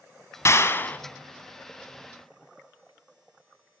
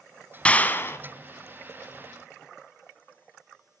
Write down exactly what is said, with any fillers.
(no speech)